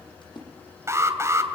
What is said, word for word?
(no speech)